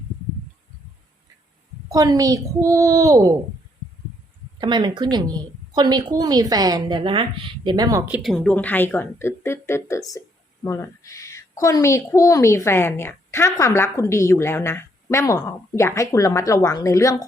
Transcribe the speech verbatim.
คนมีคู่ทำไมมันขึ้นอย่างนี้คนมีคู่มีแฟนเดี๋ยวนะเดี๋ยวแม่หมอคิดถึงดวงไทยก่อนตึ๊ดตึ๊ดตึ๊ดตึ๊ดหมดแล้วคนมีคู่มีแฟนเนี่ยถ้าความรักคุณดีอยู่แล้วนะแม่หมออยากให้คุณระมัดระวังในเรื่อง